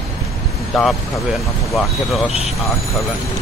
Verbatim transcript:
ডাব খাবেন অথবা আখের রস, আখ খাবেন।